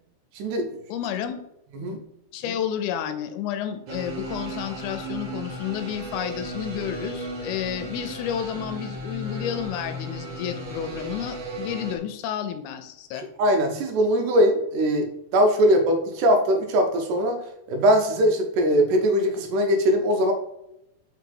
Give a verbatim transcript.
Şimdi Umarım Hı hı. şey olur yani, umarım e, bu konsantrasyonu konusunda bir faydasını görürüz. E, bir süre o zaman biz uygulayalım verdiğiniz diyet programını. Geri dönüş sağlayayım ben size. Aynen, siz bunu uygulayın. Ee, daha şöyle yapalım. iki hafta, üç hafta sonra ben size işte pedagoji kısmına geçelim. O zaman